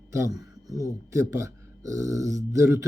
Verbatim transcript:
там, ну, типа, з